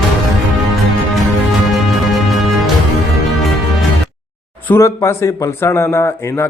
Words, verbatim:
સુરત પાસે પલસાણાના એના